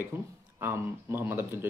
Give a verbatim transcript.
আসসালামু আলাইকুম, আম মোহাম্মদ আব্দুল